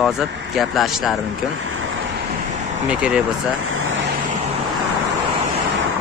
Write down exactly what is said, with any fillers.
Hozir gaplashishlari mumkin. Kimga kerak bo'lsa